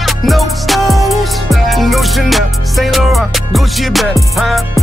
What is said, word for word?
No stylish, no Chanel, Saint Laurent, Gucci bag, huh?